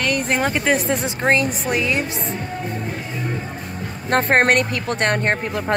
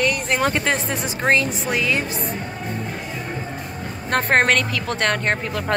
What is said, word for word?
Amazing, look at this, this is green sleeves. Not very many people down here, people are probably